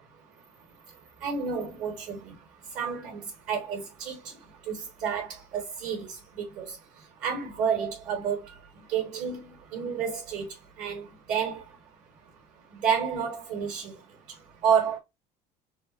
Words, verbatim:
I know what you mean. Sometimes I hesitate to start a series because I'm worried about getting invested and then them not finishing it or